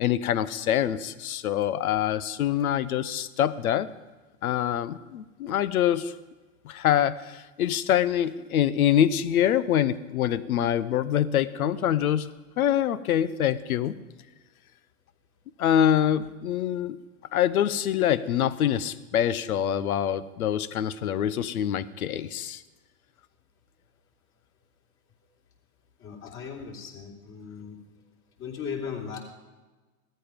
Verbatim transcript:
any kind of sense. So uh, soon I just stopped that. Um, I just had each time in, in each year when when it, my birthday day comes, I just eh, okay, thank you. Uh, mm, I don't see like nothing special about those kind of celebrations in my case. Uh, I I understand. Mm, don't you even like